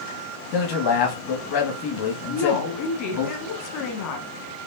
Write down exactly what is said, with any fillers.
Senator laughed, but rather feebly, and no, said... No, indeed, it looks very nice.